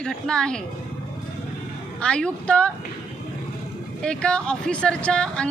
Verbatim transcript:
घटना आहे। आयुक्त एका ऑफिसरच्या